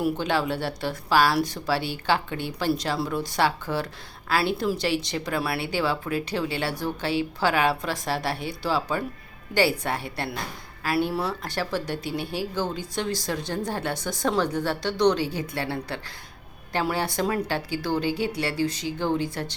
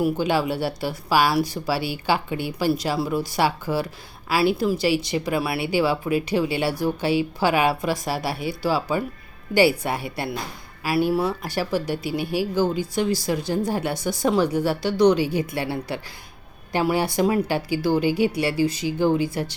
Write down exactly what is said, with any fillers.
कुंकू लावलं जातं. पान, सुपारी, काकडी, पंचामृत, साखर आणि तुमच्या इच्छेप्रमाणे देवापुढे ठेवलेला जो काही फराळ प्रसाद आहे तो आपण द्यायचा आहे त्यांना. आणि मग अशा पद्धतीने हे गौरीचं विसर्जन झालं असं समजलं जातं दोरे घेतल्यानंतर. त्यामुळे असं म्हणतात की दोरे घेतल्या दिवशी गौरीचा